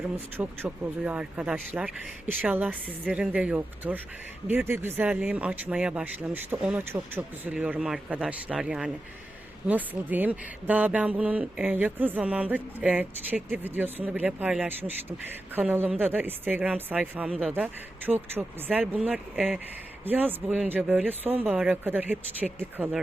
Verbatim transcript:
Çok çok oluyor arkadaşlar. İnşallah sizlerin de yoktur. Bir de güzelliğim açmaya başlamıştı. Ona çok çok üzülüyorum arkadaşlar yani. Nasıl diyeyim? Daha ben bunun yakın zamanda çiçekli videosunu bile paylaşmıştım. Kanalımda da, Instagram sayfamda da. Çok çok güzel. Bunlar yaz boyunca böyle sonbahara kadar hep çiçekli kalır.